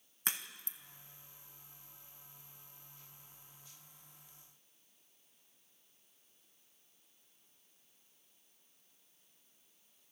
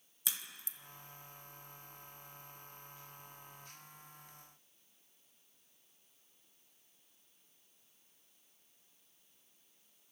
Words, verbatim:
(no speech)